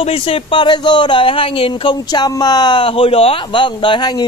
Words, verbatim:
Mitsubishi Pajero đời hai nghìn không trăm hồi đó, vâng, đời hai nghìn